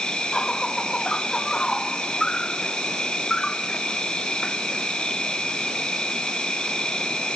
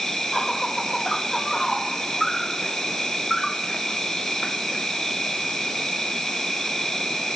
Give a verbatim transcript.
(no speech)